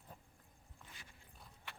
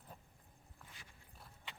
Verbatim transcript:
(no speech)